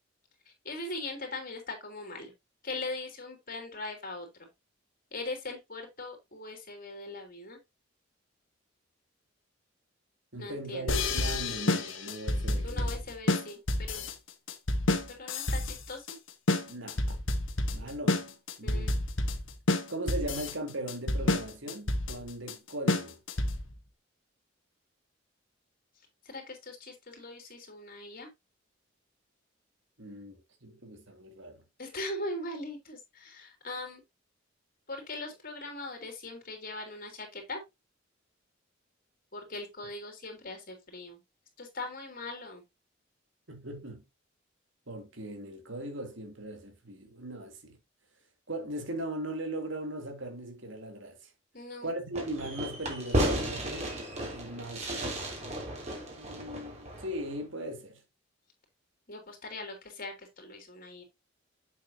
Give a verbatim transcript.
Ese siguiente también está como malo. ¿Qué le dice un pendrive a otro? ¿Eres el puerto U S B de la vida? No entiendo. Una U S B sí, pero, pero no está chistoso. No, malo. Mm. ¿Cómo se llama el campeón de programación? Juan de código. ¿Será que estos chistes lo hizo una I A? Mm, sí, porque está muy raro. Están muy malitos. Um, ¿Por qué los programadores siempre llevan una chaqueta? Porque el código siempre hace frío. Esto está muy malo. Porque en el código siempre hace frío. No, sí. Es que no, no le logra uno sacar ni siquiera la gracia. No. ¿Cuál es el animal más peligroso? El más... Sí, puede ser. Yo apostaría a lo que sea que esto lo hizo una I A.